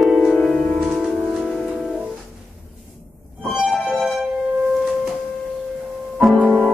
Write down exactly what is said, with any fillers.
(no speech)